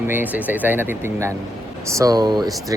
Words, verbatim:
May isa-isa natin tingnan. So, strict